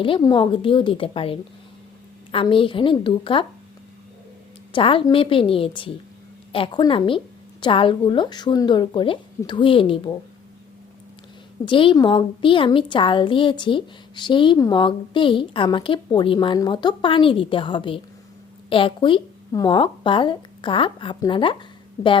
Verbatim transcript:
চাইলে মগ দিয়েও দিতে পারেন। আমি এখানে দু কাপ চাল মেপে নিয়েছি। এখন আমি চালগুলো সুন্দর করে ধুয়ে নিব। যেই মগ দিয়ে আমি চাল দিয়েছি সেই মগ দিয়েই আমাকে পরিমাণ মতো পানি দিতে হবে। একই মগ বা কাপ আপনারা